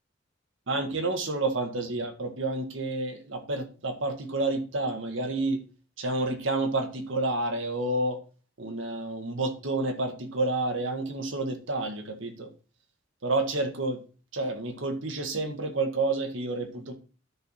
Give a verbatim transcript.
Ma anche non solo la fantasia, proprio anche la, per- la particolarità, magari c'è un ricamo particolare o un, un bottone particolare, anche un solo dettaglio, capito? Però cerco, cioè mi colpisce sempre qualcosa che io reputo